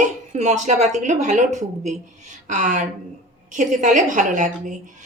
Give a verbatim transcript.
মশলাপাতিগুলো ভালো ঢুকবে আর খেতে তাহলে ভালো লাগবে।